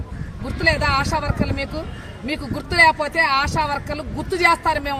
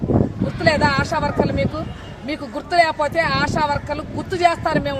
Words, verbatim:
గుర్తులేదా ఆశా వర్కర్లు? మీకు మీకు గుర్తు లేకపోతే ఆశా వర్కర్లు గుర్తు చేస్తారు మేము